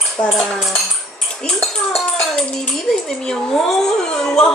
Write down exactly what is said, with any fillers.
para hija de mi vida y de mi amor.